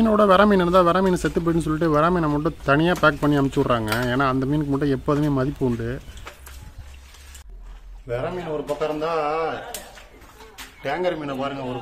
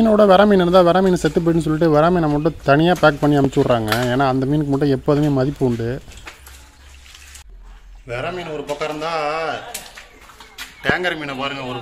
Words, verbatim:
மீனோட வர மீன் இருந்தால் வர மீன் செத்து போயிட்டுன்னு சொல்லிட்டு வர மீனை மட்டும் தனியாக பேக் பண்ணி அமுச்சு விட்றாங்க. ஏன்னா அந்த மீனுக்கு மட்டும் எப்போதுமே மதிப்பு உண்டு. வர மீன் ஒரு பக்கம் இருந்தால் டேங்கர் மீனை பாருங்கள், ஒரு